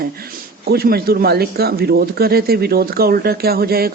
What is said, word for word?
है। कुछ मजदूर मालिक का विरोध कर रहे थे, विरोध का उल्टा क्या हो जाएगा?